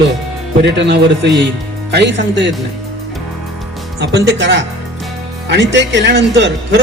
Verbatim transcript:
पर्यटनावरच येईल, काही सांगता येत नाही. आपण ते करा आणि ते केल्यानंतर खरं